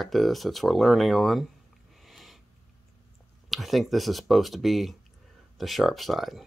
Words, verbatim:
practice, it's for learning on. I think this is supposed to be the sharp side.